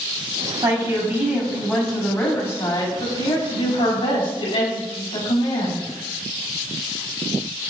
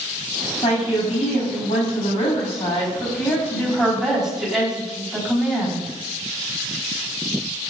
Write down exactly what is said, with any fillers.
Psyche obediently went to the riverside, prepared to do her best to execute the command.